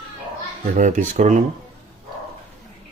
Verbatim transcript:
এভাবে পিস করে নেব।